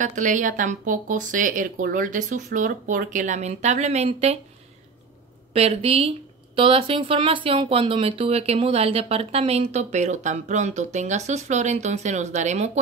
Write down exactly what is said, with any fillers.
Cattleya tampoco sé el color de su flor porque lamentablemente perdí toda su información cuando me tuve que mudar de apartamento, pero tan pronto tenga sus flores entonces nos daremos cuenta